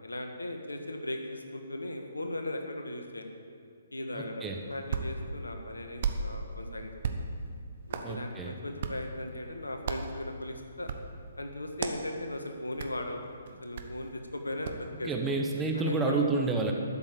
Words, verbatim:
ఎలా అంటే just break తీసుకుంటూనే phone అనేది అక్కడ కూడా యూజ్ చేయాలి. కీ తాగండి. ఓకే. పది చేసుకున్నా, పదిహేను చేసుకున్నా కొనసాగించాలి. ఓకే. దానికి గురించి ప్రయత్నం నా ఫ్రెండ్స్‌ని పిలుస్తా. తను చూస్తే ఏంటంటే అసలు ఫోనే వాడడు. అసలు ఫోన్ తెచ్చుకోకపోయినా ఓకే. మీ స్నేహితులు గూడా అడుగుతూ ఉండేవాళ్ళా?